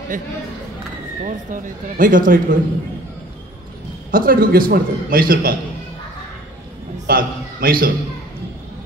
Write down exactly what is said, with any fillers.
Mic ಹತ್ರ ಇಟ್ಕೊಳ್ಳಿ, ಹತ್ರ ಇಟ್ಕೊಂಡು ಗೆಸ್ ಮಾಡ್ತೇವೆ. ಮೈಸೂರು ಪಾಕ್. ಪಾಕ್ ಮೈಸೂರು.